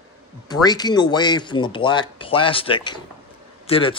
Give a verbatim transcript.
breaking away from the black plastic did its